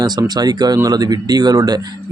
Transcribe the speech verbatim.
സംസാരിക്കുക എന്നുള്ളത് വിഡ്ഢികളുടെ